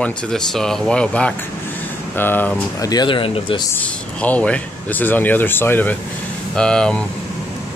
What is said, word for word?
Went to this uh, a while back um, at the other end of this hallway. This is on the other side of it. Um,